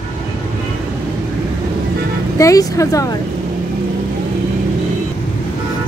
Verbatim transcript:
तेईस हजार